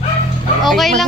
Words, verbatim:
Okay lang